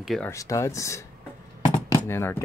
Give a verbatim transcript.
Get our studs and then our